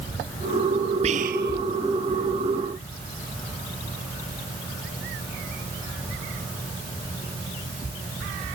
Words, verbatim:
B.